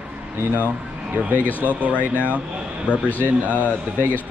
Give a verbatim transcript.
You know, you're Vegas local right now, representing uh, the Vegas